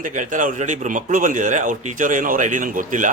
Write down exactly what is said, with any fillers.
ಅಂತ ಕೇಳ್ತಾರೆ. ಅವ್ರ ಜೊತೆ ಇಬ್ಬರು ಮಕ್ಕಳು ಬಂದಿದ್ದಾರೆ. ಅವ್ರ ಟೀಚರ್ ಏನೋ ಅವ್ರ ಐಡಿ ನಂಗೆ ಗೊತ್ತಿಲ್ಲ.